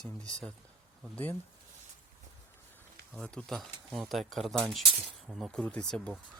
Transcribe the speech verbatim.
сімдесят один. Але тут воно так карданчики, воно крутиться, бо